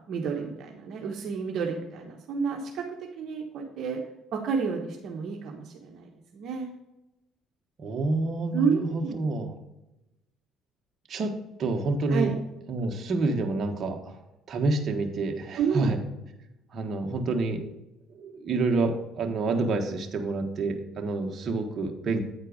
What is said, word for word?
緑みたいなね、薄い緑みたいな、そんな視覚的にこうやって分かるようにしてもいいかもしれないですね。おお、うなるほん。ど。ちょっとほんとに、はい。うん、すぐにでもなんか試してみて、うはい。ん。あの、ほんとに色々あの、アドバイスしてもらって、あの、すごくべん